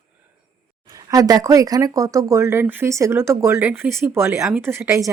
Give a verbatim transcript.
আর দেখো এখানে কত গোল্ডেন ফিশ, এগুলো তো গোল্ডেন ফিশই বলে, আমি তো সেটাই জানি।